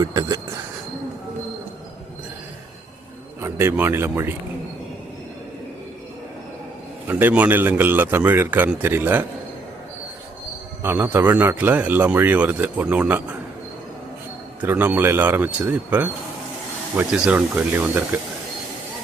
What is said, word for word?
விட்டது. அண்டை மாநில மொழி, அண்டை மாநிலங்களில் தமிழ் இருக்கான்னு தெரியல, ஆனால் தமிழ்நாட்டில் எல்லா மொழியும் வருது ஒன்று ஒன்றா. திருவண்ணாமலையில் ஆரம்பித்தது இப்போ வைத்தீஸ்வரன் கோயில்லையும் வந்திருக்கு.